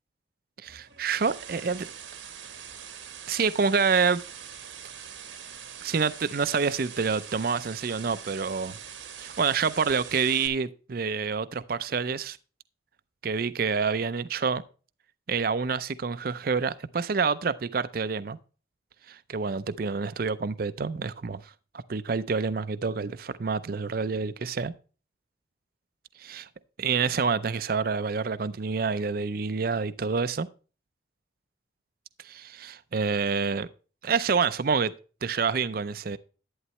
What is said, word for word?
Yo, eh, eh, sí, como que sí, no, te- no sabía si te lo tomabas en serio o no, pero bueno, yo por lo que vi de otros parciales que vi que habían hecho, era uno así con GeoGebra, después era otro aplicar teorema, que bueno, te piden un estudio completo, es como aplicar el teorema que toca, el de Fermat, el de Rayleigh, el que sea. Y en ese, bueno, tenés que saber evaluar la continuidad y la debilidad y todo eso. Eh, ese, bueno, supongo que te llevas bien con ese.